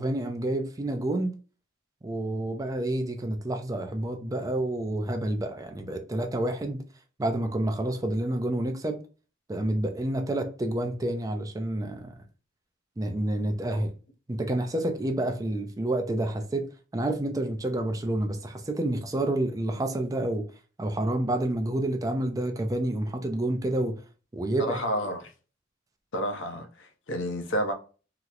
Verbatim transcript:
فاني قام جايب فينا جون. وبقى ايه، دي كانت لحظة احباط بقى وهبل بقى، يعني بقت تلاتة واحد بعد ما كنا خلاص فاضل لنا جون ونكسب. بقى متبقي لنا تلات جوان تاني علشان ن- ن- نتأهل. انت كان احساسك ايه بقى في, ال... في الوقت ده؟ حسيت، انا عارف ان انت مش بتشجع برشلونة، بس حسيت ان خسارة اللي حصل ده، او او حرام بعد المجهود اللي اتعمل ده كافاني يقوم حاطط جون كده و... ويبعد؟ صراحة صراحة يعني سبعة